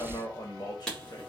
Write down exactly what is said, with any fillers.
Summer on mulch.